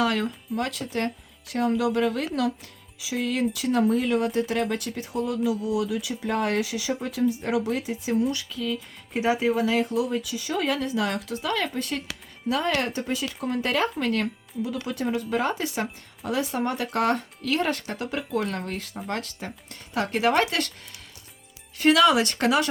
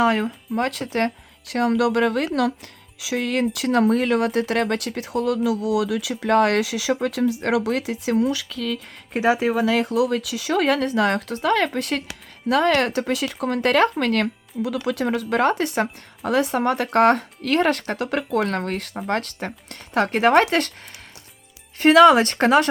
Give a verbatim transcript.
знаю, бачите, чи вам добре видно, що її чи намилювати треба, чи під холодну воду чіпляєш, і що потім робити, ці мушки, кидати, вона їх ловить, чи що, я не знаю. Хто знає, пишіть, знає, то пишіть в коментарях мені, буду потім розбиратися, але сама така іграшка, то прикольна вийшла, бачите. Так, і давайте ж фіналочка наша.